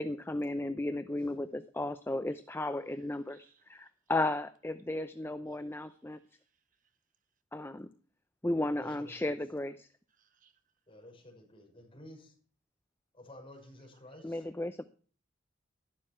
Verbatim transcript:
can come in and be in agreement with us also. It's power in numbers. Uh, if there's no more announcements, um, we want to um, share the grace. Yeah, let's share the grace. The grace of our Lord Jesus Christ. May the grace of